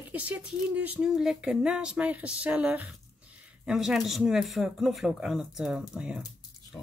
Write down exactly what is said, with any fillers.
Ik zit hier dus nu lekker naast mij gezellig. En we zijn dus nu even knoflook aan het, uh, nou ja,